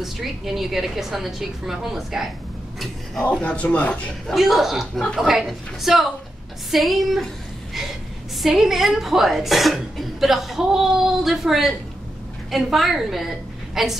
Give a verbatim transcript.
the street and you get a kiss on the cheek from a homeless guy. Oh, not so much. You, okay, so same same input, but a whole different environment, and so